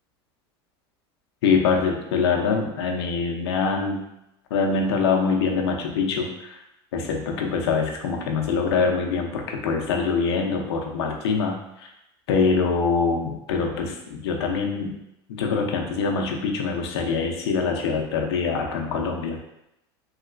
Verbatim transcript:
Sí, parce, pues la verdad, a mí me han realmente hablado muy bien de Machu Picchu, excepto que pues a veces como que no se logra ver muy bien porque puede estar lloviendo por mal clima, pero, pero pues yo también, yo creo que antes de ir a Machu Picchu me gustaría es ir a la ciudad perdida acá en Colombia.